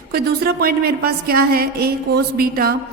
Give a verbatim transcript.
कोई दूसरा पॉइंट मेरे पास क्या है, ए कोस बीटा